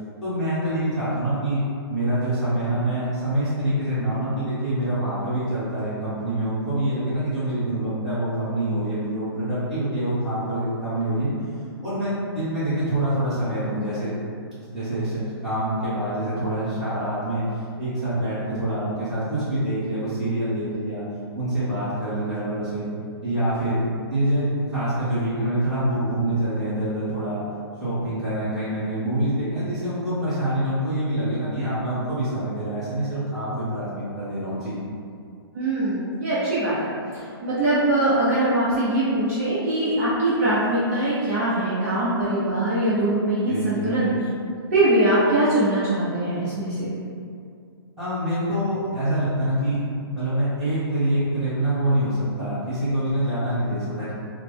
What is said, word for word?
तो मैं तो यही चाहता हूँ ना कि मेरा जो समय है ना, मैं समय इस तरीके से बनाऊँ ना कि देखिए मेरा वहाँ पे भी चलता रहे कंपनी में, उनको भी ये लगे ना कि जो मेरी गुणवत्ता है वो कम नहीं हो रही है, जो प्रोडक्टिविटी है वो काम को लेके कम नहीं हो रही है। और मैं दिन में देखिए थोड़ा-थोड़ा समय दूँ, जैसे जैसे श काम के बाद जैसे थोड़ा शा रात में एक साथ बैठ के थोड़ा उनके साथ कुछ भी देख लिया, कुछ सीरियल देख लिया, उनसे बात कर ली घर वालों से, या फिर ये जो खासकर जो वीकेंड में थोड़ा हम घू घूमने चलते हैं इधर-उधर, थोड़ा शॉपिंग कर रहे हैं, कहीं न कहीं मूवीज़ देख रहे हैं, जिससे उनको परेशानी ना हो, उनको ये भी लगे ना कि हाँ, मैं उनको भी समय दे रहा हूँ, ऐसा नहीं सिर्फ़ काम को ही प्राथमिकता दे रहा हूँ। जी। हुँ, ये अच्छी बात है। मतलब अ, अगर हम आपसे ये पूछें कि आपकी प्राथमिकताएँ क्या हैं? काम, परिवार या दोनों में ही जी, जी, जी। संतुलन, फिर भी आप क्या चुनना चाहते हैं इसमें से? हाँ, मेरे को ऐसा लगता है ना कि मतलब मैं एक तरी एक तरफ ना वो नहीं हो सकता, किसी को भी ना ज़्यादा नहीं दे सकता।